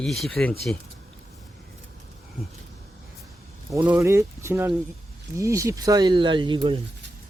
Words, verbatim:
이십 센티미터. 오늘이 지난 이십사 일 날 이걸